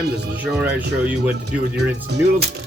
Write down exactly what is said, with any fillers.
This is the show where I show you what to do with your instant noodles.